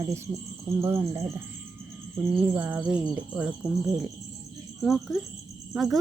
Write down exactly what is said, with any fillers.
രശ്മി കുംഭം ഉണ്ടായതാ കുഞ്ഞു വാവയുണ്ട് ഓളെ കുമ്പയിൽ നോക്ക് മകു